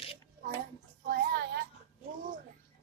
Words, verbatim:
Ayan, ayan, ayan.